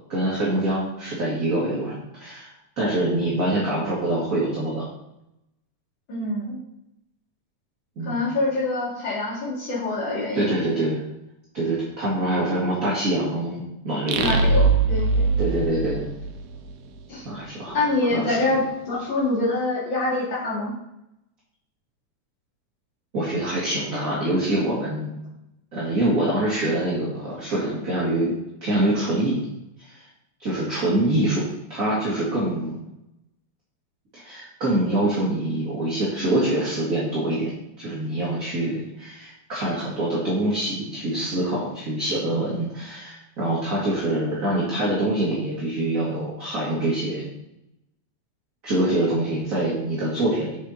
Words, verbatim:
跟黑龙江是在一个纬度上，但是你完全感受不到会有这么冷。嗯，可嗯，能是这个海洋性气候的原对因，对对对对对，他们说还有什么大西洋暖流，暖流。对对。对对对对，那还挺好，那你在这儿读书，你觉得压力大吗？我觉得还挺大的，尤其我们，呃，因为我当时学的那个摄影偏向于偏向于纯艺，就是纯艺术，它就是更更要求你有一些哲学思辨多一点，就是你要去看很多的东西，去思考，去写论文，然后它就是让你拍的东西里也必须要有含有这些哲学的东西在你的作品里。